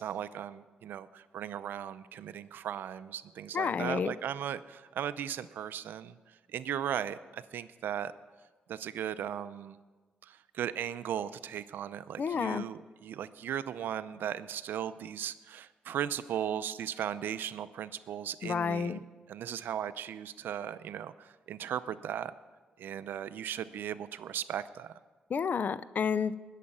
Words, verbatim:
not like I'm, you know, running around committing crimes and things like that. Right. Like I'm a I'm a decent person. And you're right. I think that that's a good um good angle to take on it. Like Yeah. you you like you're the one that instilled these principles, these foundational principles in Right. me. And this is how I choose to, you know, interpret that. And uh, you should be able to respect that. Yeah, and